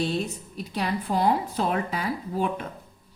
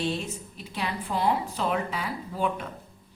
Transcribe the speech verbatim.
it can form salt and water.